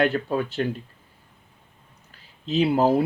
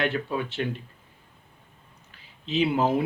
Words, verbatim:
చెప్పవచ్చండి. ఈ మౌని